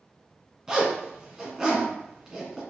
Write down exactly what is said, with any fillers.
(no speech)